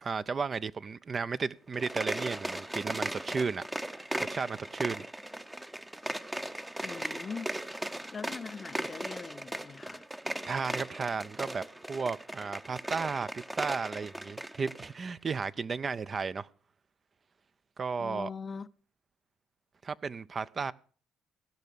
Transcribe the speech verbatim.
อ่าจะว่าไงดีผมแนวไม่ติดไม่ติดเตอร์เรเนียนมันกินแล้วมันสดชื่นอ่ะรสชาติมันสดชื่นอืมแล้วทานอาหารอิตาเลียนอะไรอย่างเงี้ยไหมคะทานครับทานก็แบบพวกอ่าพาสต้าพิซซ่าอะไรอย่างนี้ที่ที่หากินได้ง่ายในไทยเนาะก็อ๋อถ้าเป็นพาสต้า